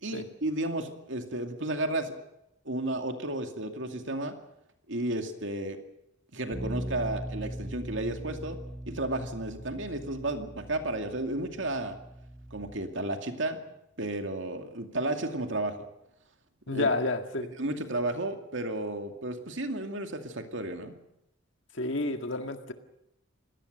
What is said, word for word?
Y, Sí. y digamos, este, después agarras una, otro, este, otro sistema y este, que reconozca la extensión que le hayas puesto y trabajas en ese también. Entonces vas para acá, para allá. O sea, es mucha como que talachita, pero talacha es como trabajo. Eh, Ya, ya, sí. es mucho trabajo, pero, pero pues sí es muy, muy satisfactorio, ¿no? Sí, totalmente.